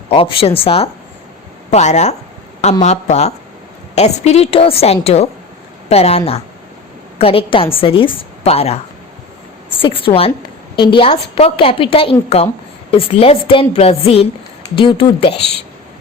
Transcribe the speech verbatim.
Options are Para, Amapa, Espirito Santo, Parana. Correct answer is Para. Sixth one, India's per capita income is less than Brazil due to dash.